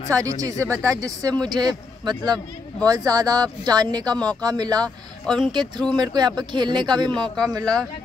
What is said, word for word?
सारी चीज़ें बताई जिससे मुझे मतलब बहुत ज़्यादा जानने का मौका मिला और उनके थ्रू मेरे को यहाँ पर खेलने का भी मौका मिला।